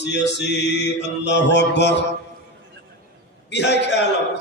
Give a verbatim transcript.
আল্লাহু আকবার বিহাই খেয়াল